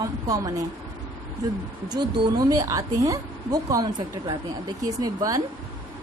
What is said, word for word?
Common है, जो जो दोनों में आते हैं वो कॉमन फैक्टर पर आते हैं। अब देखिए इसमें वन